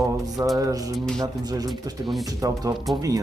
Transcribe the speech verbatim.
Zależy mi na tym, że jeżeli ktoś tego nie czytał, to powinien